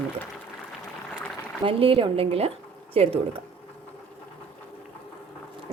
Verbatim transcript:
നമുക്ക് മല്ലിയില ഉണ്ടെങ്കിൽ ചേർത്ത് കൊടുക്കാം.